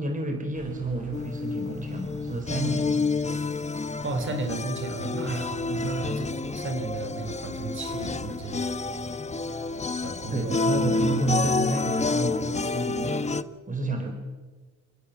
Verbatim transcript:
年六月毕业的时候，我就可以申请工签了，是三年。哦，三年的工签，那还好，那三年的那个缓冲期的这个。对，然后然后呢？